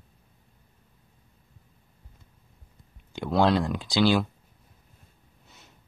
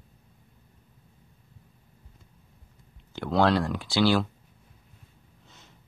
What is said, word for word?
Get one and then continue.